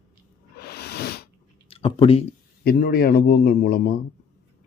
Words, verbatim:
அப்படி என்னுடைய அனுபவங்கள் மூலமாக